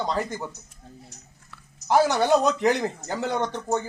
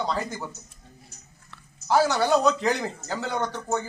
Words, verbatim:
ಮಾಹಿತಿ ಗೊತ್ತು. ಆಗ ನಾವೆಲ್ಲ ಹೋಗಿ ಕೇಳಿವಿ, ಎಮ್ ಎಲ್ ಅವ್ರ ಹತ್ರಕ್ಕೆ ಹೋಗಿ